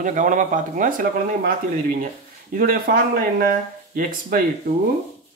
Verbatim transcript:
கொஞ்சம் கவனமாக பார்த்துக்கோங்க. சில குழந்தைங்க மாற்றி எழுதிடுவீங்க. இதோடைய ஃபார்முலா என்ன? X by two